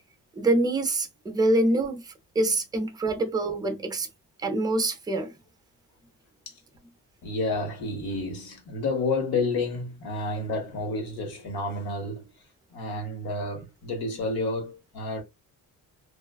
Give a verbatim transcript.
Denis Villeneuve is incredible with ex- atmosphere. Yeah, he is. The world building uh, in that movie is just phenomenal, and uh, the Desolate uh,